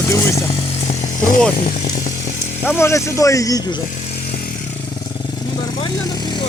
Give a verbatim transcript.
Дивися. Профіль. А може сюди і їдь уже. Ну нормально на